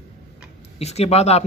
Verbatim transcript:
इसके बाद आप